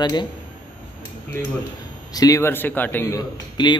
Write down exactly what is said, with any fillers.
स्लीवर स्लीवर से काटेंगे। क्लीवर